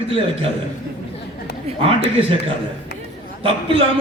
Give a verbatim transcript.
வைக்காத, மாட்டுக்கு சேர்க்காத, தப்பு இல்லாம